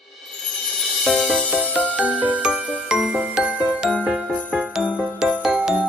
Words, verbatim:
(no speech)